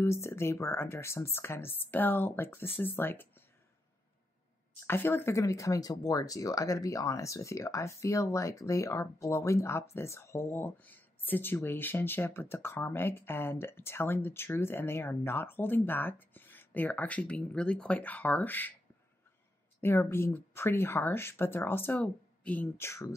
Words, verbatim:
they were under some kind of spell. Like, this is like, I feel like they're going to be coming towards you. I got to be honest with you. I feel like they are blowing up this whole situationship with the karmic and telling the truth, and they are not holding back. They are actually being really quite harsh. They are being pretty harsh, but they're also being truthful.